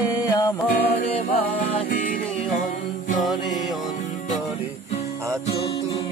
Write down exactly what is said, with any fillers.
আমার বাহিরে অন্তরে অন্তরে আছো তুমি।